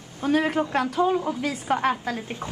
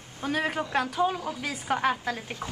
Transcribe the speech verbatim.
Och nu är klockan tolv och vi ska äta lite